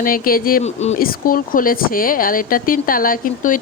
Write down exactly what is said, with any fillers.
অনেকে যে স্কুল খুলেছে আর এটা তিনতলা, কিন্তু